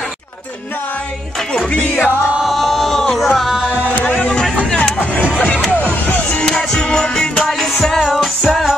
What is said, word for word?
Tonight will be alright. Tonight you won't be by yourself.